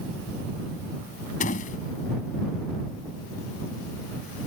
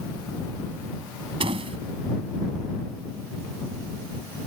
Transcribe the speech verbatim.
(no speech)